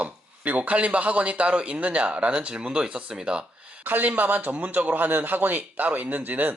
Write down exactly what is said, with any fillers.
그리고 칼림바 학원이 따로 있느냐라는 질문도 있었습니다. 칼림바만 전문적으로 하는 학원이 따로 있는지는